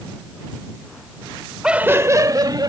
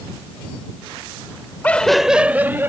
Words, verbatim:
(no speech)